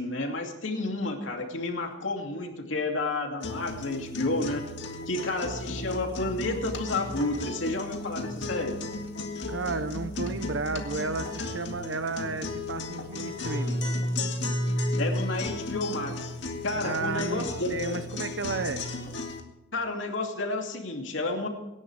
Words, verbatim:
né? Mas tem uma, cara, que me marcou muito, que é da, da Max, da H B O, né? Que, cara, se chama Planeta dos Abutres. Você já ouviu falar dessa série? Cara, eu não tô lembrado. Ela se chama... Ela é, se passa em que streaming? É na H B O Max. Cara, ah, o negócio dela... Mas como é que ela é? Cara, o negócio dela é o seguinte. Ela é uma